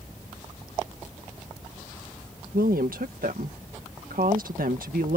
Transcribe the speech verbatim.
William took them, caused them to be